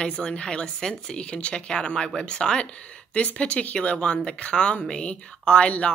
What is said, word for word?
nasal inhaler scents that you can check out on my website. This particular one, the Calm Me, I love.